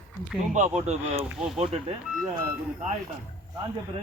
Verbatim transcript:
தூம்பா போட்டு போட்டுட்டு இதை கொஞ்சம் காயிட்டாங்க. காஞ்ச பிறகு